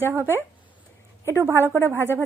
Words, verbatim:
ভাজা হবে। একটু ভালো করে ভাজা